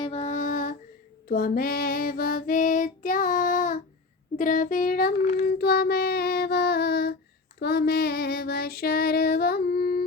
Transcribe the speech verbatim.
त्वमेव वेद्या द्रविडं त्वमेव त्वमेव शर्वम्